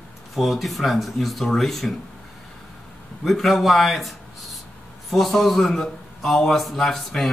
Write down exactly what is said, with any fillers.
for different installation. We provide four thousand hours lifespan